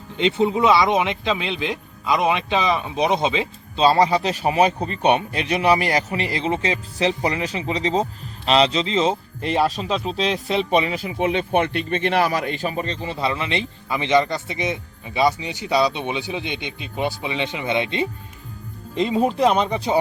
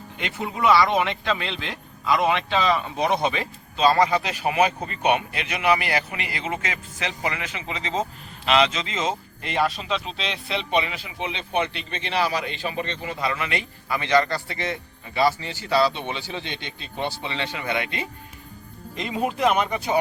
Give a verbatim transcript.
এই ফুলগুলো আরও অনেকটা মেলবে, আরও অনেকটা বড় হবে। তো আমার হাতে সময় খুবই কম, এর জন্য আমি এখনই এগুলোকে সেলফ পলিনেশন করে দিব। যদিও এই আসন্তা টুতে সেলফ পলিনেশন করলে ফল টিকবে কিনা আমার এই সম্পর্কে কোনো ধারণা নেই। আমি যার কাছ থেকে গাছ নিয়েছি তারা তো বলেছিল যে এটি একটি ক্রস পলিনেশন ভ্যারাইটি। এই মুহূর্তে আমার কাছে